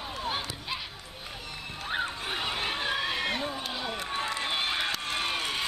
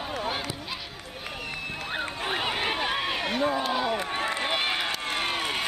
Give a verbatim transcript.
No!